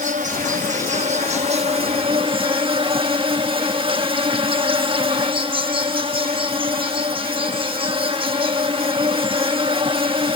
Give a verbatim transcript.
(no speech)